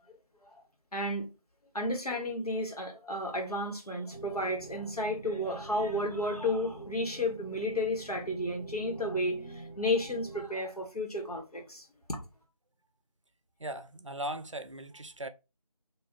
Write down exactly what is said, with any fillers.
And understanding these uh, uh, advancements provides insight to wo- how World War two reshaped military strategy and changed the way nations prepare for future conflicts. Yeah, alongside military strategy.